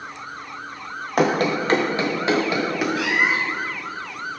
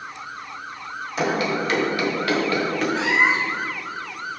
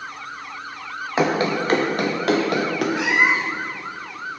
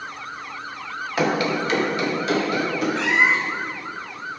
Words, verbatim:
(no speech)